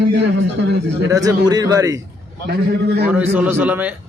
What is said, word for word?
এটা হচ্ছে বুড়ির বাড়ি। ষোলো সালামে